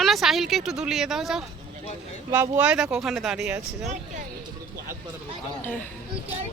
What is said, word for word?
না সাহিলকে একটু দুলিয়ে দাও যাও। বাবু আয় দেখো ওখানে দাঁড়িয়ে আছে যাও।